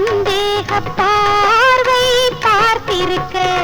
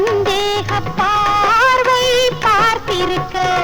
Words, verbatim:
சந்தேக பார்வை பார்த்திருக்க